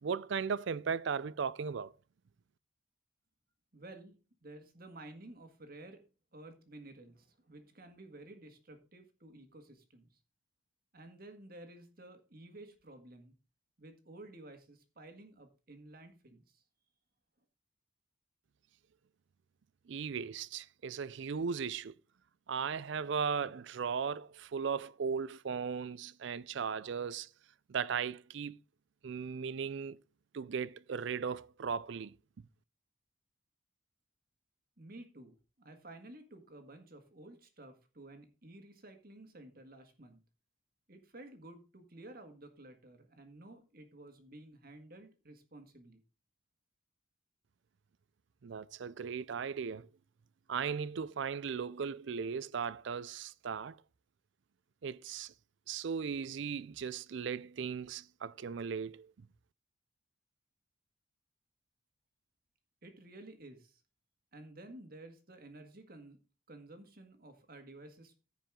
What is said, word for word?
What kind of impact are we talking about? Well, there's the mining of rare earth minerals, which can be very destructive to ecosystems. And then there is the e waste problem, with old devices piling up in landfills. E-waste is a huge issue. I have a drawer full of old phones and chargers that I keep meaning to get rid of properly. Me too. I finally took a bunch of old stuff to an e recycling center last month. It felt good to clear out the clutter and know it was being handled responsibly. That's a great idea. I need to find a local place that does that. It's so easy, just let things accumulate. It really is. And then there's the energy con- consumption of our devices.